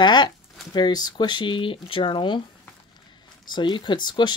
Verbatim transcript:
that. Very squishy journal. So you could squish